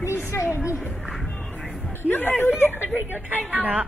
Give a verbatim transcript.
历史的。那个有两个就太大。